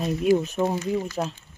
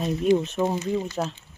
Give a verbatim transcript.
ให้วิวชมวิวจ้ะ